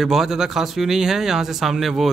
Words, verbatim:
बहुत ज़्यादा खास व्यू नहीं है। यहाँ से सामने वो